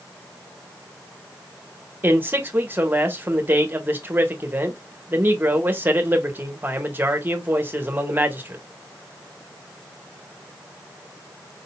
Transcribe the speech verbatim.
In six weeks or less from the date of this terrific event, the Negro was set at liberty by a majority of voices among the magistrates.